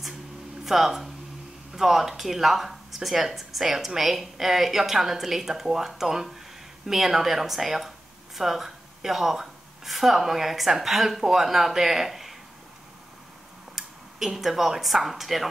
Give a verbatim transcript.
för vad killar speciellt säger till mig. Jag kan inte lita på att de menar det de säger. För jag har för många exempel på när det inte varit sant det de